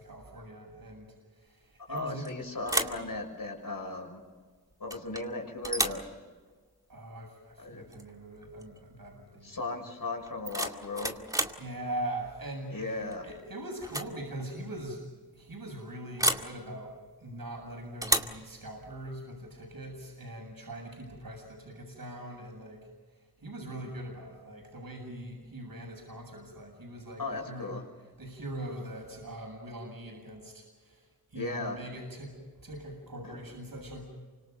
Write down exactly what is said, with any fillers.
California, and oh, so you saw him on that that um, what was the name of that tour? The oh, I, I forget the name of it. I'm, I'm bad with it. Songs, songs from a Lost World. Yeah, and yeah, it, it was cool because he was he was really good about not letting there be scalpers with the tickets and trying to keep the price of the tickets down, and like he was really good about it. Like the way he he ran his concerts, like he was like oh, that's the, hero, cool. the hero that um, we all need against yeah mega t- ticket corporations that show